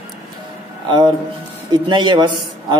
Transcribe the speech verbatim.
और इतना ही है बस। और